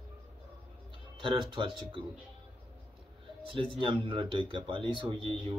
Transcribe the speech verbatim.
ተረድቷል ችግሩ ስለዚህ ኛም ልንረዳው ይገባል ይሄ ሰውዬ